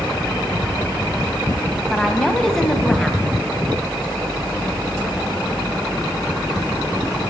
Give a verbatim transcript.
But I know it is in the ground.